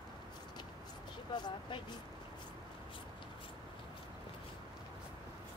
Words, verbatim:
Je sais pas, va, paydi.